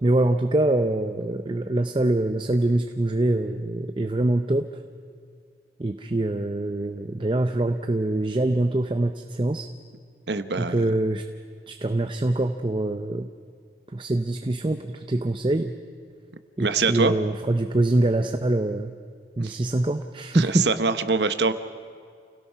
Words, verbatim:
Mais voilà, en tout cas, euh, la la salle, la salle de muscu où je vais euh, est vraiment top. Et puis, euh, d'ailleurs, il va falloir que j'y aille bientôt faire ma petite séance. Et Donc, ben, euh, je, je te remercie encore pour, euh, pour cette discussion, pour tous tes conseils. Et merci à puis, toi. euh, on fera du posing à la salle euh, d'ici cinq ans. Ça marche. Bon, bah, je te